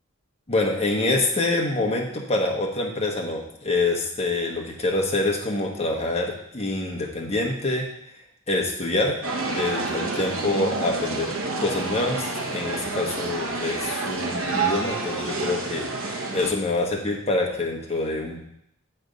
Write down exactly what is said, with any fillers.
Bueno, en este momento para otra empresa no. Este, lo que quiero hacer es como trabajar independiente, estudiar, desde un tiempo aprender cosas nuevas. En este caso es un idioma, entonces yo creo que eso me va a servir para que dentro de un